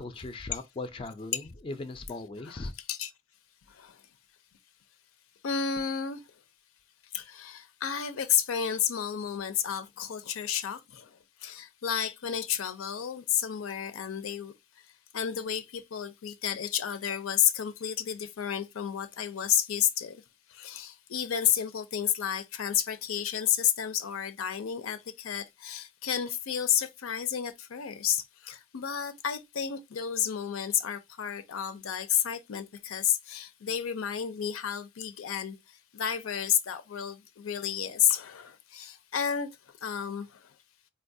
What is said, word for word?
culture shock while traveling, even in small ways? Mm, I've experienced small moments of culture shock, like when I traveled somewhere and they and the way people greeted each other was completely different from what I was used to. Even simple things like transportation systems or dining etiquette can feel surprising at first. But I think those moments are part of the excitement because they remind me how big and diverse that world really is. And um,